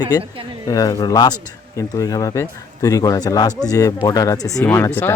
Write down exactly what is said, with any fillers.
থেকে লাস্ট কিন্তু এইভাবে তৈরি করা আছে, লাস্ট যে বর্ডার আছে সীমানা যেটা